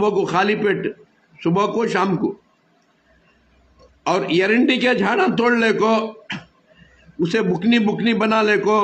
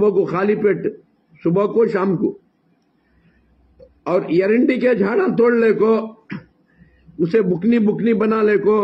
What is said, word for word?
सुबह को खाली पेट, सुबह को शाम को। और एरंडी के झाड़ा तोड़ ले को, उसे बुकनी बुकनी बना ले को,